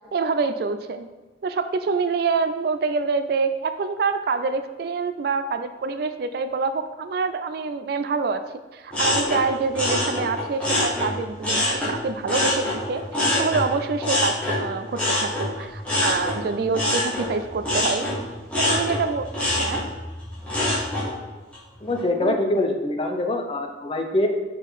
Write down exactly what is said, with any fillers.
এভাবেই চলছে। তো সবকিছু মিলিয়ে বলতে গেলে যে এখনকার কাজের এক্সপিরিয়েন্স বা কাজের পরিবেশ যেটাই বলা হোক, আমার আমি এ, ভালো আছি। আর আমি চাই যে যে যেখানে আছে সে তার কাজে যদি থাকতে ভালোবেসে থাকে, তাহলে অবশ্যই সে কাজ আহ, করতে থাকুক, আহ যদি ওর স্যাক্রিফাইস করতে হয়। তো তুমি যেটা বল- হ্যাঁ। অবশ্যই একেবারে ঠিকই বলেছো তুমি, কারণ দেখো আহ, সবাইকে